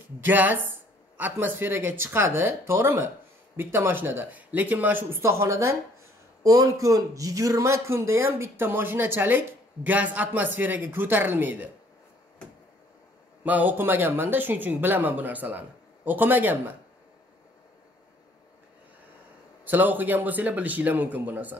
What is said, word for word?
gaz atmosferaga chiqadi, to'g'rimi? Bitta mashinada. Lekin men shu ustaxonadan o'n kun, yigirma kunda ham bitta mashinachalik gaz atmosferaga ko'tarilmaydi. Men o'qimaganman-da, shuning uchun bilaman bu narsalarni. O'qimaganman. Sizlar o'qigan bo'lsanglar bilishinglar mumkin bu narsani.